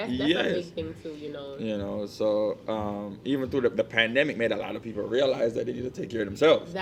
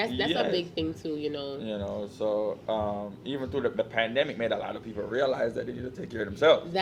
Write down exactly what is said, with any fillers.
That's, that's yes. a big thing too, you know. You know, so um, even through the, the pandemic made a lot of people realize that they need to take care of themselves. That